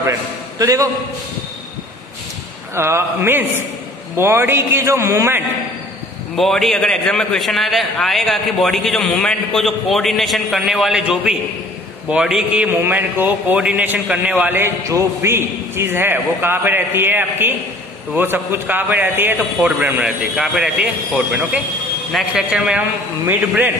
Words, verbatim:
तो देखो means body की जो मूवमेंट, बॉडी अगर एग्जाम में क्वेश्चन आएगा कि बॉडी की जो मूवमेंट को जो कोऑर्डिनेशन करने वाले जो भी बॉडी की मूवमेंट को कोऑर्डिनेशन करने वाले जो भी चीज है वो कहाँ पे रहती है आपकी, तो वो सब कुछ कहाँ पे रहती है, तो फोर ब्रेन में रहती है। कहाँ पे रहती है, fore brain. Okay, next lecture में हम मिड ब्रेन